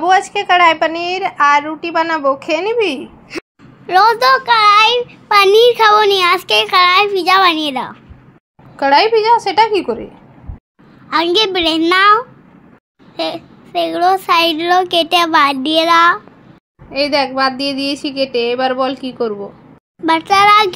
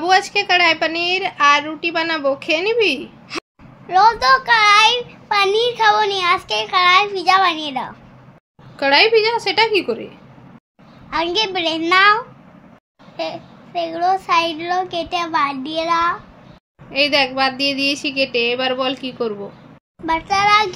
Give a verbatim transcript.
आज के कढ़ाई पनीर আর রুটি বানাবো, খেয়ে নিবি? রোজ তো কড়াই পনির খাবো নি, আজকে কড়াই পিজা বানিয়ে দাও। কড়াই পিজা সেটা কি করে? আগে ব্রেড নাও, সেগুলো সাইডগুলো কেটে বাদ দিয়ে দাও। এই দেখ বাদ দিয়ে দিয়েছি কেটে, এবার বল কি করব? বাটার